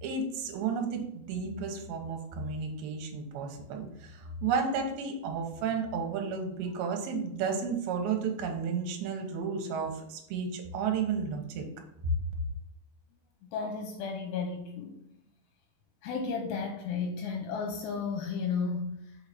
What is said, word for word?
It's one of the deepest form of communication possible, one that we often overlook because it doesn't follow the conventional rules of speech or even logic. That is very, very true. I get that, right? And also, you know,